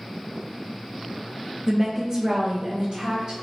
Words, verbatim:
The Meccans rallied and attacked